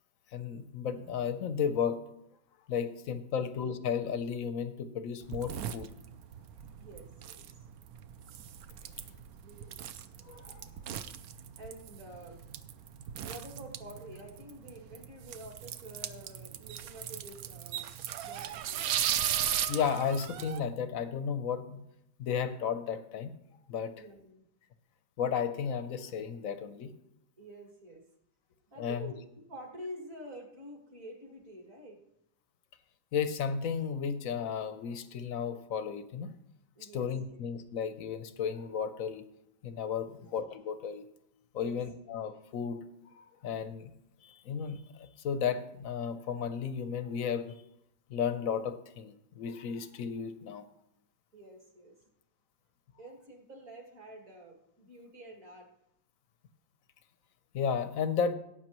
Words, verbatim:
and but uh, you know, they worked. Like simple tools help early human to produce more food. Yes, yes. Absolutely. And uh, what about pottery? I think they invented way after uh, looking up to this uh, small pieces. Yeah, I also think like that. I don't know what they have taught that time, but Mm. what I think, I'm just saying that only. Yes, yes. I And think pottery is uh, true creativity, right? there's something which uh, we still now follow it, you know, Yes, storing yes, things like even storing bottle in our bottle bottle, or even yes, uh, food, and you know, so that uh, from early human we have learned lot of things which we still use now. yes, yes. And simple life had uh, beauty and art. Yeah, and that